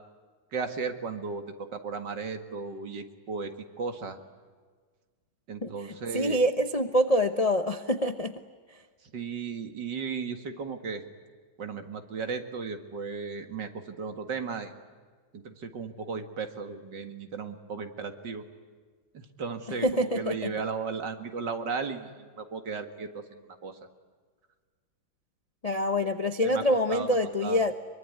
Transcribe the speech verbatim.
qué hacer cuando te toca programar esto y X, o X cosa. Sí, Entonces, es un poco de todo. sí, y yo soy como que, bueno, me pongo a estudiar esto y después me concentro en otro tema y siento que soy como un poco disperso, como que de niñito era un poco imperactivo. Entonces, como que lo llevé a la- al ámbito laboral y, y no me puedo quedar quieto haciendo una cosa. Ah, bueno, pero si en Entonces me ha otro momento costado, me ha de tu vida costado.